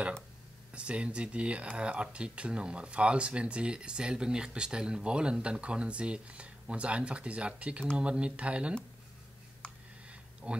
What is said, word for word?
Sehen Sie die äh, Artikelnummer. Falls, wenn Sie selber nicht bestellen wollen, dann können Sie uns einfach diese Artikelnummer mitteilen. Und